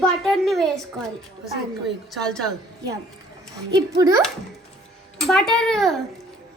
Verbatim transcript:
బటర్ని వేసుకోవాలి. చాలు చాలు. ఇప్పుడు బటర్